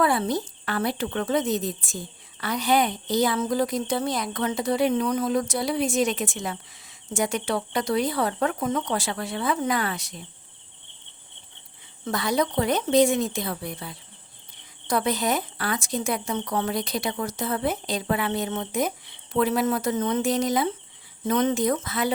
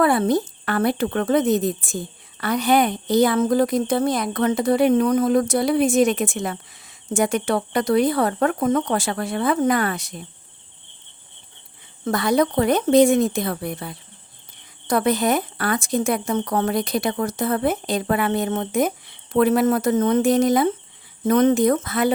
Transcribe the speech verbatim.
পর আমি আমের টুকরোগুলো দিয়ে দিচ্ছি। আর হ্যাঁ, এই আমগুলো কিন্তু আমি এক ঘন্টা ধরে নুন হলুদ জলে ভিজিয়ে রেখেছিলাম, যাতে টকটা তৈরি হওয়ার পর কোনো কষা কষা ভাব না আসে। ভালো করে ভেজে নিতে হবে এবার। তবে হ্যাঁ, আঁচ কিন্তু একদম কম রেখে এটা করতে হবে। এরপর আমি এর মধ্যে পরিমাণ মতো নুন দিয়ে নিলাম। নুন দিয়েও ভালো